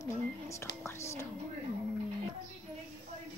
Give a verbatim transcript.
नहीं स्टॉप कर स्टॉप